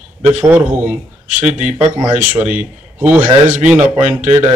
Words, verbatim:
before whom Shri Deepak Maheshwari, who has been appointed